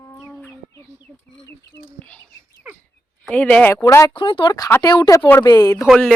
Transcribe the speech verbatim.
এই দেখ ওরা এক্ষুনি তোর খাটে উঠে পড়বে ধরলে।